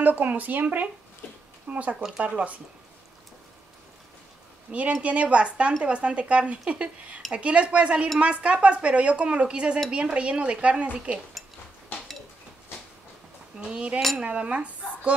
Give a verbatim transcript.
Como siempre, vamos a cortarlo así. Miren, tiene bastante, bastante carne. Aquí les puede salir más capas, pero yo como lo quise hacer bien relleno de carne, así que miren nada más.